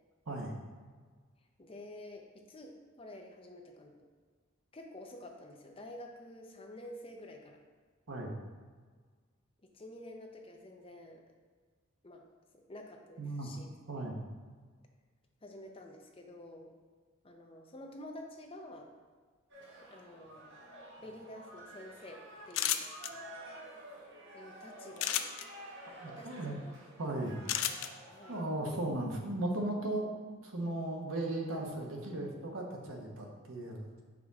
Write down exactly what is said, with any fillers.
はで、いつバレエ始めたかな。結構遅かったんですよ。大学さんねん生ぐらいから。い。はい。いち、にねんの時は全然、まあ、なかったでますあ、し、は始めたんですけど、あの、その友達が、あの、ベリーダンスの先生っていういう立場、私たちの、い。はい。はい、ああ、そうなんです。もともと、その、ベイリーダンスができる人が立ち上げたっていう。